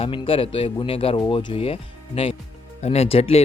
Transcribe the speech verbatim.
જામીન કરે તો એ ગુનેગાર હોવો જોઈએ નહીં. અને જેટલી